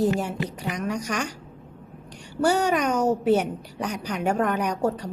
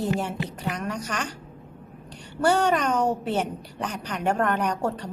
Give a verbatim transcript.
ยืนยันอีกครั้งนะคะเมื่อเราเปลี่ยนรหัสผ่านเรียบร้อยแล้วกดคำ